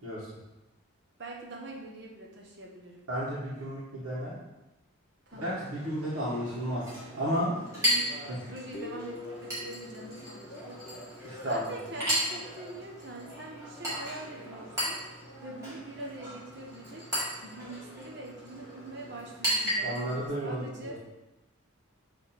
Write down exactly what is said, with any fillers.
diyorsun. Belki daha ileriye bile taşıyabilirim. Bence bir günlük bir dene. Tamam. Belki bir günde de anlaşılmaz. Ama projeyi devam ettireceğim. Zaten kendi çektiğimden sen bir şey ayarlayamazsın. Ve bunu bir araya getirebilecek mühendisleri ve ekibini bulmaya başlıyorsun. Onları da sadece